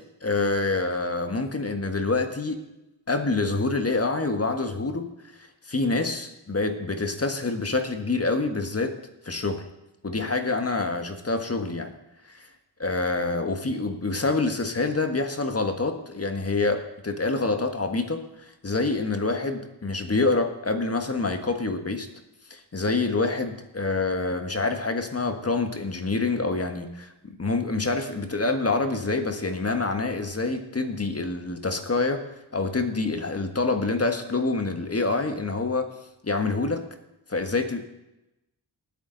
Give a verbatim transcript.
آه، ممكن ان دلوقتي قبل ظهور الاي اي وبعد ظهوره في ناس بقت بتستسهل بشكل كبير قوي بالذات في الشغل. ودي حاجة انا شفتها في شغلي يعني. آه، وفي بسبب الاستسهال ده بيحصل غلطات، يعني هي بتتقال غلطات عبيطة، زي ان الواحد مش بيقرأ قبل مثلا ما يكوبي وبيست، زي الواحد آه، مش عارف حاجة اسمها prompt engineering، او يعني مم- مش عارف بتتقال بالعربي ازاي، بس يعني ما معناه ازاي تدي التاسكاية او تدي ال- الطلب اللي انت عايز تطلبه من ال إيه آي ان هو يعمله لك، فازاي